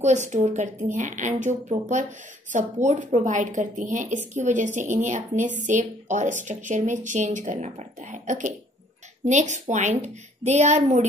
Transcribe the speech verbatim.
को स्टोर करती हैं एंड जो प्रॉपर सपोर्ट प्रोवाइड करती हैं, इसकी वजह से इन्हें अपने शेप और स्ट्रक्चर में चेंज करना पड़ता है। Okay, next point, they are